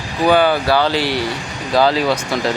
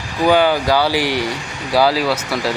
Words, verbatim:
ఎక్కువ గాలి గాలి వస్తుంటుంది.